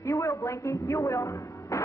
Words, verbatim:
You will, Blinky. You will.